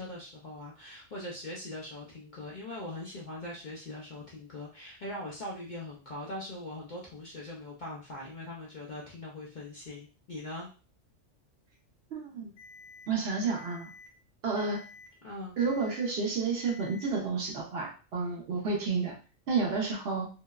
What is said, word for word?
的时候啊，或者学习的时候听歌，因为我很喜欢在学习的时候听歌，会让我效率变很高。但是我很多同学就没有办法，因为他们觉得听了会分心。你呢？嗯，我想想啊，呃，嗯如果是学习的一些文字的东西的话，嗯，我会听的。但有的时候